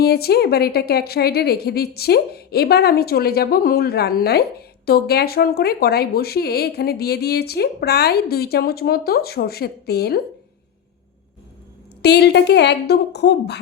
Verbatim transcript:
নিয়েছি। এবার এটাকে এক সাইডে রেখে দিচ্ছি। এবার আমি চলে যাব মূল রান্নায়। তো গ্যাস অন করে কড়াই বসিয়ে এখানে দিয়ে দিয়েছি প্রায় দুই চামচ মতো সর্ষের তেল। তেলটাকে একদম খুব